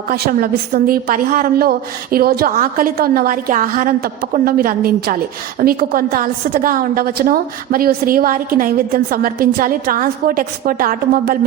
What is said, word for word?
అవకాశం లభిస్తుంది. పరిహారంలో ఈరోజు ఆకలితో ఉన్న వారికి ఆహారం తప్పకుండా మీరు అందించాలి. మీకు కొంత అలసటగా ఉండవచ్చును, మరియు శ్రీవారికి నైవేద్యం సమర్పించాలి. Transport, export, automobile